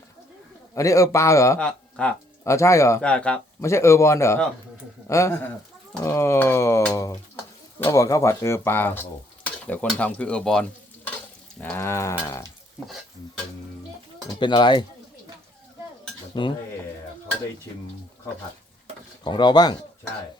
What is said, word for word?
อันนี้เออปลาเหรอครับเออใช่เหรอใช่ครับไม่ใช่เออบอลเหรอเออโอ้ก็บอกข้าวผัดเออปลาแต่คนทำคือเออบอลนะมันเป็นอะไรมันต้องให้เขาได้ชิมข้าวผัดของเราบ้างใช่